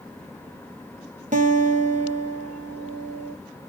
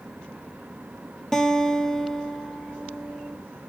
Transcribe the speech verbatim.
(no speech)